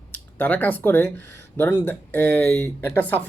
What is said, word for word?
তারা কাজ করে, ধরেন এই একটা সাফ